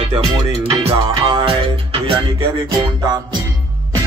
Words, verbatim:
Te morin liga, ay, tu ya ni que vi conta.